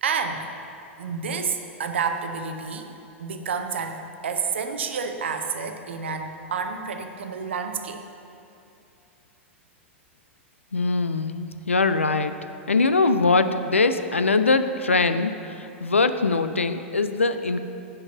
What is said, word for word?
And this adaptability becomes an essential asset in an unpredictable landscape. Hmm, you're right. And you know what? There's another trend worth noting is the